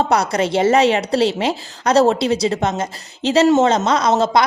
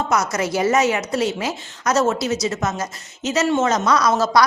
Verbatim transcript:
பார்க்குற எல்லா இடத்துலையுமே அதை ஒட்டி வச்சுடுப்பாங்க. இதன் மூலமாக அவங்க